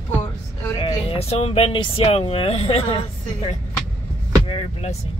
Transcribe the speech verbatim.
Por everything. Eh, es una bendición. Eh? Ah, sí. Very blessing.